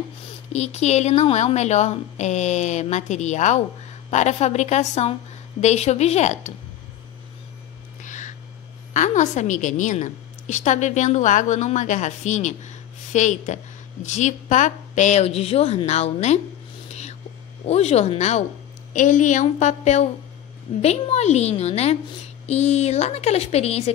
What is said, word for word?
e que ele não é o melhor é, material para a fabricação deste objeto. A nossa amiga Nina está bebendo água numa garrafinha feita de papel, de jornal, né? O jornal, ele é um papel bem molinho, né? E lá naquela experiência